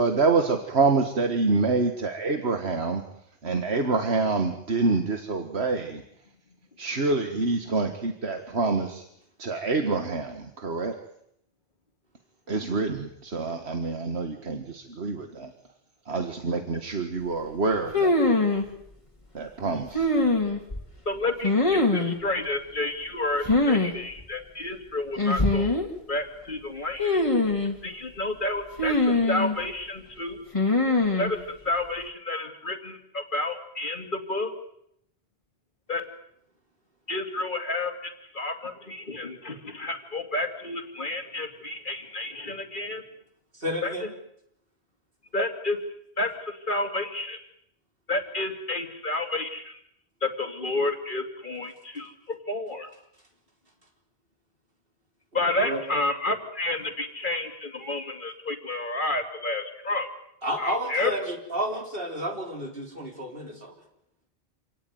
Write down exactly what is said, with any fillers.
But that was a promise that he made to Abraham, and Abraham didn't disobey. Surely he's going to keep that promise to Abraham, correct? It's written. So, I, I mean, I know you can't disagree with that. I was just making sure you are aware of that, hmm. that promise. Hmm. So let me hmm. get this straight, S J. You are hmm. stating that Israel will not mm-hmm. go back to the land. Hmm. Do you know that was, that's hmm. a salvation too? Hmm. That is the salvation that is written about in the book. That Israel will have its sovereignty and have, go back to its land and be a nation again. Say that again. Is, that is that's the salvation. That is a salvation that the Lord is going to perform. By that time, I plan to be changed in the moment of the twinkling of an eye at the last trump. All, all, I'm saying, all I'm saying is I'm willing to do twenty-four minutes on it.